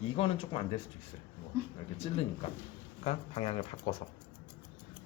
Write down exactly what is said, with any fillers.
이거는 조금 안 될 수도 있어요. 뭐 이렇게 찌르니까. 그러니까 방향을 바꿔서